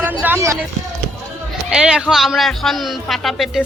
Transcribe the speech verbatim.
এই দেখো আমরা এখন পাটা পেতে